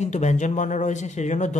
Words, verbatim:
কিন্তু ব্যঞ্জন বর্ণ রয়েছে, সেই জন্য